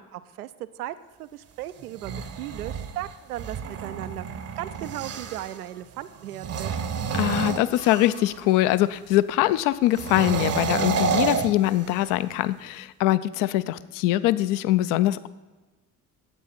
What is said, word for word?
Auch feste Zeiten für Gespräche über Gefühle stärken dann das Miteinander. Ganz genau wie bei einer Elefantenherde. Ah, das ist ja richtig cool. Also diese Patenschaften gefallen mir, weil da irgendwie jeder für jemanden da sein kann. Aber gibt es da vielleicht auch Tiere, die sich um besonders